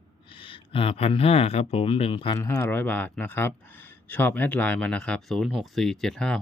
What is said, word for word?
อ่า หนึ่งพันห้าร้อย ครับผม หนึ่งพันห้าร้อย บาทนะครับชอบแอดไลน์มานะครับศูนย์ หก สี่ เจ็ด ห้า